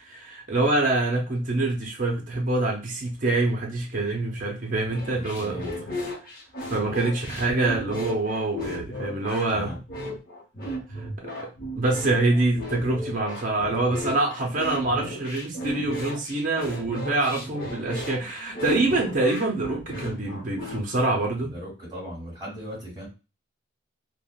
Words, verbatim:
اللي هو انا انا كنت نيرد شويه، كنت احب اقعد على البي سي بتاعي ومحدش يكلمني مش عارف ايه، فاهم انت اللي هو. فما كانتش حاجه اللي هو واو يعني، فاهم اللي هو. بس يعني دي تجربتي مع المصارعه اللي هو. بس انا حرفيا انا ما اعرفش غير ري ميستيريو وجون سينا، والباقي اعرفهم بالاشكال. تقريبا تقريبا ذا روك كان بي بي في المصارعه برضه. ذا روك طبعا ولحد دلوقتي كان